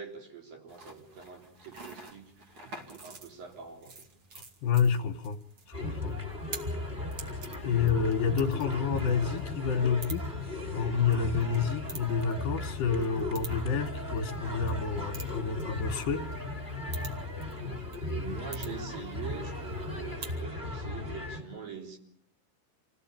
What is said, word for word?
Parce que ça commence à vraiment être touristique, un peu ça par endroit. Ouais, je comprends. Je comprends. Et il euh, y a d'autres endroits en Asie qui valent le coup, hormis l'Indonésie pour des vacances euh, au bord de mer qui correspondraient à mon, à mon, à mon souhait. Moi j'ai essayé, j'ai essayé effectivement les